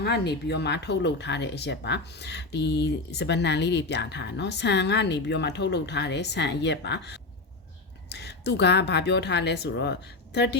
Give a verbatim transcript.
ကနေပြီးတော့မှထုတ်လုပ်ထားတဲ့အရက်ပါဒီစပနံလေးတွေပြထားเนาะဆန်ကနေပြီးတော့မှထုတ်လုပ်ထားတဲ့ဆန်အရက်ပါသူကဘာပြောထားလဲဆိုတော့thirty